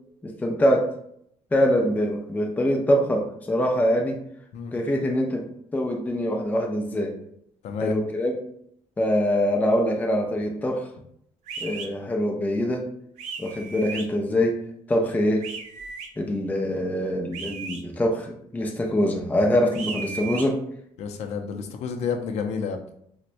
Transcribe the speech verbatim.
استمتعت فعلا ب- بطريقة طبخك بصراحة يعني، مم. وكيفية إن أنت بتسوي الدنيا واحدة واحدة إزاي. حلو تمام. الكلام. فأنا أقول لك أنا على طريقة طبخ آه، حلوة وجيدة. واخد بالك أنت إزاي طبخ إيه؟ ال- ال- الطبخ الاستاكوزا. هتعرف تطبخ الاستاكوزا؟ يا سلام، ده الاستاكوزا دي يا ابني جميلة يا ابني.